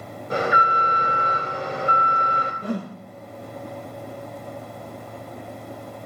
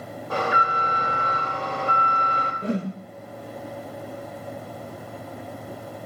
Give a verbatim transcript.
(no speech)